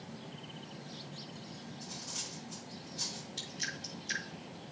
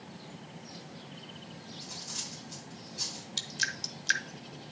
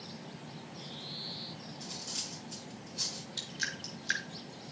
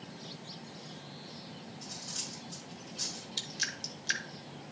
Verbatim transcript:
(no speech)